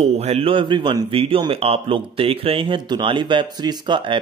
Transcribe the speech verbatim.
तो hello everyone, video में आप लोग देख रहे हैं दुनाली वेब सीरीज का